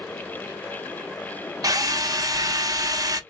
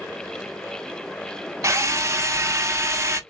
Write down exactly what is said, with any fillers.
(no speech)